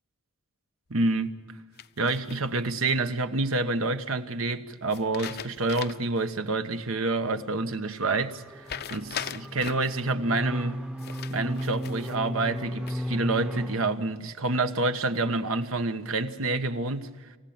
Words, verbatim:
Mhm. Ja, ich, ich habe ja gesehen, also ich habe nie selber in Deutschland gelebt, aber das Besteuerungsniveau ist ja deutlich höher als bei uns in der Schweiz. Und ich kenne nur, also ich habe in meinem, meinem Job, wo ich arbeite, gibt es viele Leute, die haben, die kommen aus Deutschland, die haben am Anfang in Grenznähe gewohnt